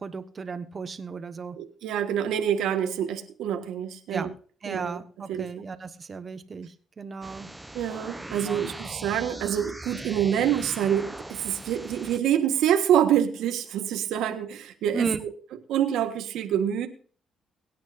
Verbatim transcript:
Produkte dann pushen oder so? Ja, genau. Ne, ne, gar nicht, sind echt unabhängig. Ja, Ja, ja, ja, auf jeden okay, Fall. ja, das ist ja wichtig, genau. Ja, also, ich muss sagen also, gut, im Moment muss ich sagen, es ist wir wir wir leben sehr vorbildlich, muss ich sagen. Wir essen Mhm. unglaublich viel Gemü